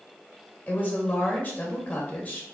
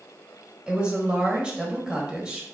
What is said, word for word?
It was a large double cottage